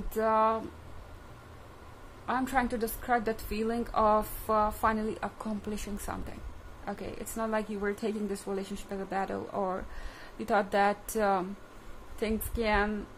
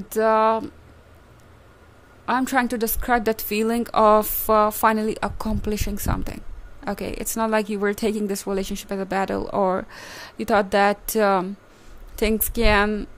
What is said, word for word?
Uh, I'm trying to describe that feeling of uh, finally accomplishing something. Okay, it's not like you were taking this relationship as a battle, or you thought that um, things can